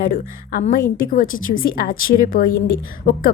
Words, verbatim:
అమ్మ ఇంటికి వచ్చి చూసి ఆశ్చర్యపోయింది. ఒక్క